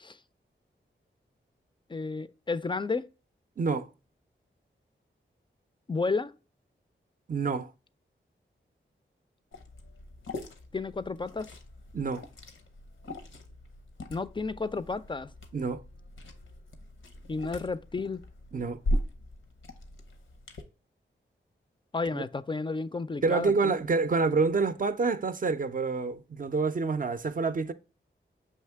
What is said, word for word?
Eh, ¿es grande? No, ¿Vuela? no, ¿Tiene cuatro patas? no, No tiene cuatro patas. no, Y no es reptil. no. Oye, me la estás poniendo bien Creo que complicada, con la, tío. que con la pregunta de las patas está cerca, pero no te voy a decir más nada. Esa fue la pista.